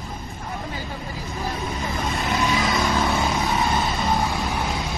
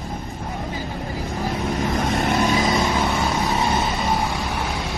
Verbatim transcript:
(no speech)